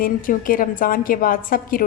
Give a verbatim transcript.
दिन, क्योंकि रमज़ान के बाद सबकी